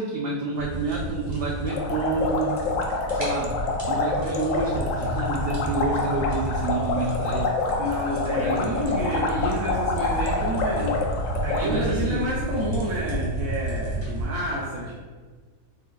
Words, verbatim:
aqui, mas tu não vai comer, tu não vai comer pouco, sei lá, tu não vai comer hoje, não sei se hoje eu disse assim normalmente pra ele. Não, é, é muito que isso, essas coisas aí, não é. Aí mas assim é mais comum, né? Que é de massa,